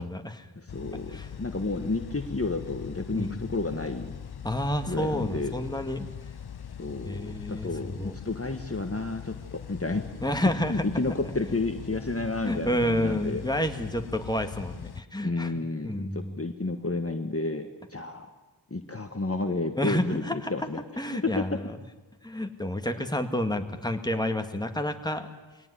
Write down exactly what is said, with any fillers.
そうなんかもう日系企業だと逆に行くところがないぐああ、らいなそうね、そんんで、なに。そうだとえー、すもうちょっと外資はなちょっとみたいな生き残ってる気気がしないなみたいな感じなんうん、で、外資ちょっと怖いですもんね。うーうんちょっと生き残れないんで、じゃあいいかこのままでプリプリプリ来てますね。いや、でもお客さんとのなんか関係もありますし、なかなか